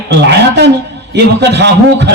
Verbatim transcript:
લાયા હતા ને એ વખત હાહુ